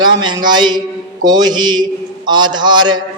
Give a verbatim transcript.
महंगाई को ही आधार